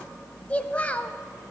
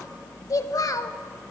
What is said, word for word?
Igual.